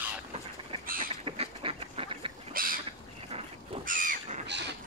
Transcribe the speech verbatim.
(no speech)